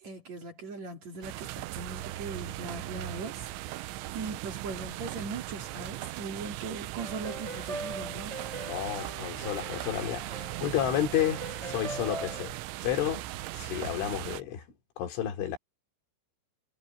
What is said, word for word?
eh, que es la que salió antes de la que está actualmente, que es la, la dos. Y pues juego pues en muchos, ¿sabes? ¿Y en qué consola te disfrutas jugar, no? No, consola, consola, mira. Últimamente soy solo P C, pero si hablamos de consolas de la